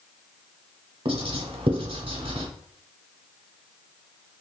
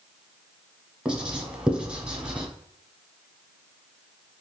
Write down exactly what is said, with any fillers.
(no speech)